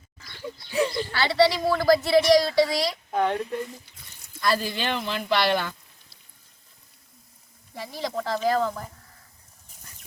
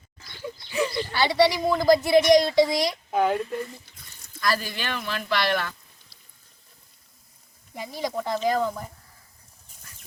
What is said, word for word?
அடுத்த நீ மூணு பஜ்ஜி ரெடி ஆகி விட்டது. அது வேகமான்னு பார்க்கலாம். எண்ணெயில போட்டா வேகாம